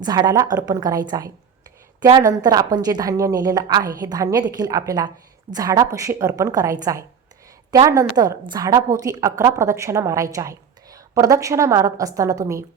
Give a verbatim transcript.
झाडाला अर्पण करायचं आहे. त्यानंतर आपण जे धान्य नेलेलं आहे हे धान्य देखील आपल्याला झाडापाशी अर्पण करायचं आहे. त्यानंतर झाडाभोवती अकरा प्रदक्षिणा मारायच्या आहे. प्रदक्षिणा मारत असताना तुम्ही